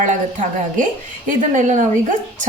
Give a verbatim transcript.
ಹಾಳಾಗುತ್ತೆ. ಹಾಗಾಗಿ ಇದನ್ನೆಲ್ಲ ನಾವೀಗ